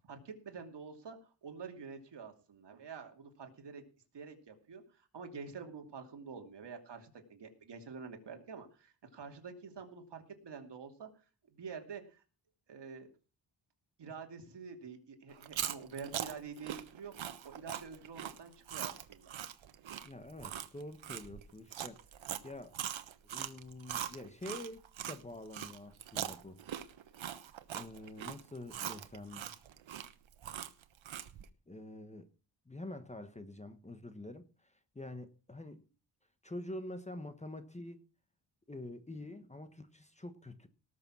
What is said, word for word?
fark etmeden de olsa onları yönetiyor aslında veya bunu fark ederek isteyerek yapıyor ama gençler bunun farkında olmuyor veya karşıdaki gençlerden örnek verdik ama yani karşıdaki insan bunu fark etmeden de olsa bir yerde e, iradesini de o verdiği iradeyi değiştiriyor, o irade özgür olmaktan çıkıyor aslında. Ya evet, doğru söylüyorsun işte ya ya şey de bağlanıyor aslında bu. Ee, nasıl desem ee, bir hemen tarif edeceğim, özür dilerim. Yani hani çocuğun mesela matematiği e, iyi ama Türkçesi çok kötü.